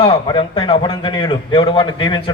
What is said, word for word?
మరి ఎంతైనా అభినందనీయులు. దేవుడు వారిని దీవించడం.